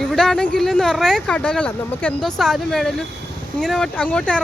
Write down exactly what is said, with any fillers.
ഇവിടെ ആണെങ്കിൽ നിറയെ കടകളാണ്. നമുക്ക് എന്തോ സാധനം വേണേലും ഇങ്ങനെ അങ്ങോട്ട്